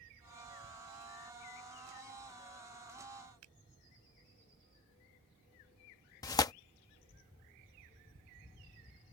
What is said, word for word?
(no speech)